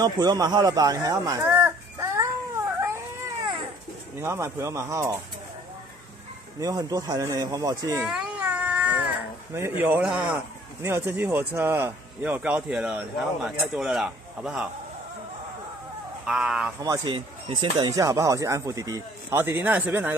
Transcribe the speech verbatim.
用普悠玛号了吧？你还要买？你还要买普悠玛号、哦？你有很多台的呢，环保镜。没有。没有啦，你有蒸汽火车，也有高铁了，你还要买？太多了啦，好不好？啊，黄宝琴，你先等一下好不好？我先安抚弟弟。好，弟弟，那你随便拿一个。